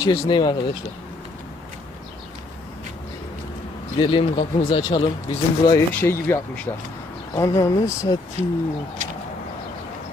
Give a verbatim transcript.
İçerisindeyim arkadaşlar. Gidelim kapımızı açalım. Bizim burayı şey gibi yapmışlar. Ananı satayım.